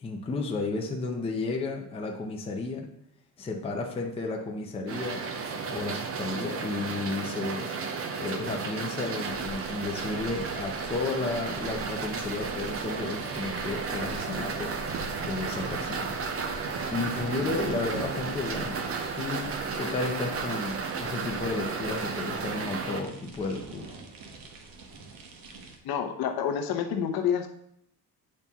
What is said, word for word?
Incluso hay veces donde llega a la comisaría, se para frente de la comisaría o la fiscalía y se eh, o sea, piensa en, en- en decirle a toda la, la, la comisaría que él fue el que cometió el asesinato de esa persona. Y fungió la verdad bastante bien. ¿Tú qué tal estás con ese tipo de lecturas que te gustan en otro tipo de lecturas? No, la- honestamente nunca había